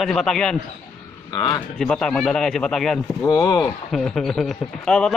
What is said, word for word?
Si Batang yan. Ha? Si Batang, magdala kayo si Batang yan. Oo. Ah, Batang.